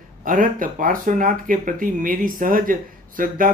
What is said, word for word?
अरहत पार्श्वनाथ के प्रति मेरी सहज श्रद्धा